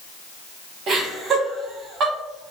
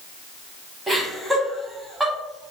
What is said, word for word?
(no speech)